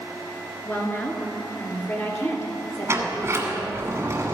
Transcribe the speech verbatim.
Well now, I'm afraid I can't, said Happy.